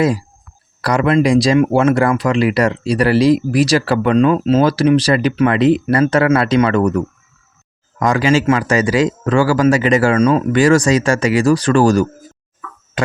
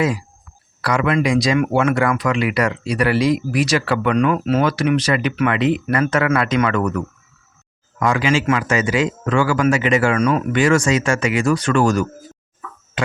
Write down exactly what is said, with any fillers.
Carbon ಡೆಂಜೈಮ್ one gram fur litre. ಇದರಲ್ಲಿ ಬೀಜ ಕಬ್ಬನ್ನು ಮೂವತ್ತು ನಿಮಿಷ ಡಿಪ್ ಮಾಡಿ ನಂತರ ನಾಟಿ ಮಾಡುವುದು. ಆರ್ಗ್ಯಾನಿಕ್ ಮಾಡ್ತಾಯಿದ್ರೆ ರೋಗ ಬಂದ ಗಿಡಗಳನ್ನು ಬೇರು ಸಹಿತ ತೆಗೆದು ಸುಡುವುದು.